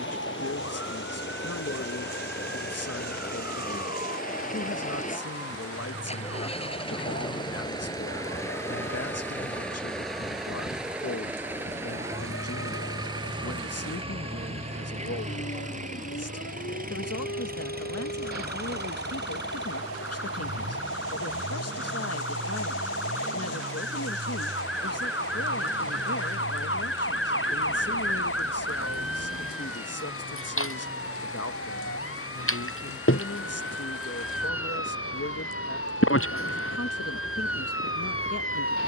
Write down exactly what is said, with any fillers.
gives its humility to the Son of man. Who has not seen the lights in the atmosphere and basking in the chill of life cold and congenial when the sleeping man has awoke at least? The result was that the lances of the old people could not touch the kingdoms, but were thrust aside with violence, and as if broken in two, were set whirling in the air in all directions. They insinuated themselves into the substances about them, and the impediments to their progress yielded at confident thinkers could not get into